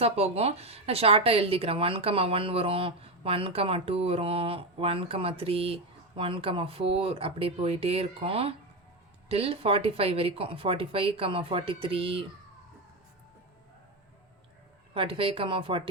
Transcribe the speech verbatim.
ஃபாஸ்ட்டாக போகும். ஷார்ட்டாக எழுதிக்கிறேன். ஒன் கமா ஒன் வரும், ஒன் கமா டூ வரும், one comma three, one comma four அப்படியே போயிட்டே இருக்கும் டில் ஃபார்ட்டி ஃபைவ் வரைக்கும். Forty five comma forty three, forty five comma forty